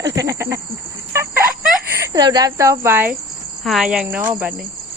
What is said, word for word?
เราดับต่อไปหาอย่างน้อบัดนี้